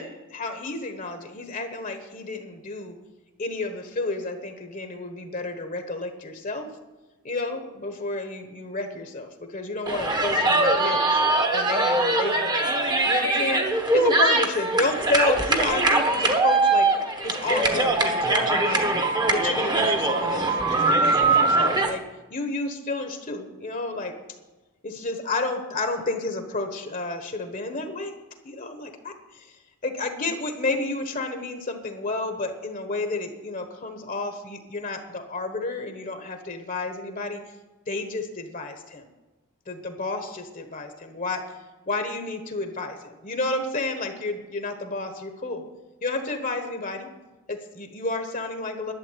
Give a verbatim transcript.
how he's acknowledging, he's acting like he didn't do any of the fillers. I think again, it would be better to recollect yourself, you know, before you, you wreck yourself, because you don't want to post somebody else and they have, they have, it's a partnership. You don't tell, you know, I'm a coach, like, it's all like, you use fillers too, you know, like, it's just, I don't, I don't think his approach uh, should have been in that way, you know, like, I, Like, I get what maybe you were trying to mean something well, but in the way that it, you know, comes off, you, you're not the arbiter and you don't have to advise anybody. They just advised him. The the boss just advised him. Why why do you need to advise him? You know what I'm saying? Like, you're you're not the boss. You're cool. You don't have to advise anybody. It's you, you are sounding like a